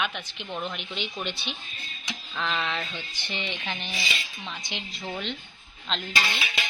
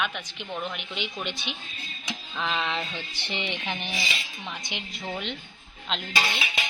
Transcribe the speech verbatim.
ভাত আজকে বড় হাঁড়ি করেই করেছি। আর হচ্ছে এখানে মাছের ঝোল আলু দিয়ে